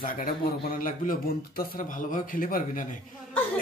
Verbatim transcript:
জায়গাটা বড় বানানো লাগবে বন্ধু, তাছাড়া ভালোভাবে খেলে পারবি না।